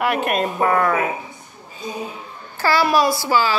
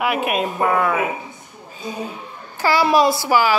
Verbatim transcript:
I can't burn. Come on, Swallow.